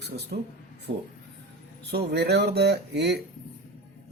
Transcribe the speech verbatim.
raised to four. So wherever the a